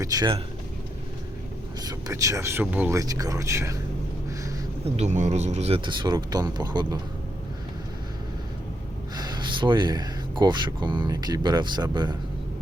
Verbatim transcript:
Пече, все пече, все болить, коротше. Я думаю, розгрузити сорок тонн, походу, сої ковшиком, який бере в себе